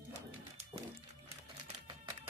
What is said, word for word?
(no speech)